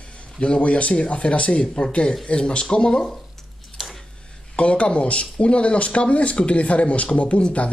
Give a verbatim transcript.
Yo lo voy a hacer así porque es más cómodo. Colocamos uno de los cables que utilizaremos como punta